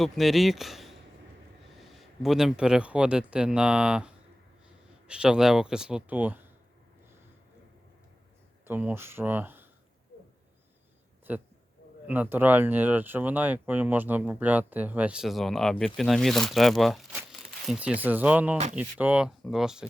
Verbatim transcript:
Наступний рік будемо переходити на щавлеву кислоту, тому що це натуральна речовина, якою можна обробляти весь сезон, а біпінамідом треба в кінці сезону, і то досить